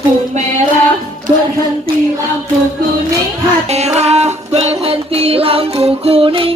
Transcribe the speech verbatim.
lampu merah, berhenti lampu kuning. Merah, berhenti lampu kuning.